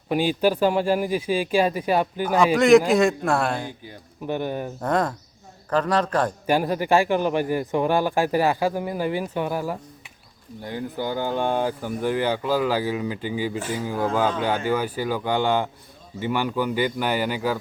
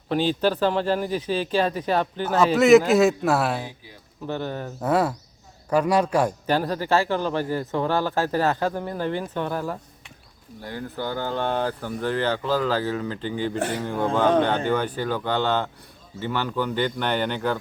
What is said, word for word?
पण इतर समाजाने जसे एकी आहे तसे आपली नाही, आपली एकी आहेत नाही. बरं, हा करणार काय? त्यानुसार काय करायला पाहिजे? सोहराला काहीतरी आखा तुम्ही नवीन सोहराला नवीन सोहराला समजावी आखवायला लागेल. मिटिंगी बिटिंग बाबा आपल्या आदिवासी लोकाला डिमांड कोण देत नाही, याने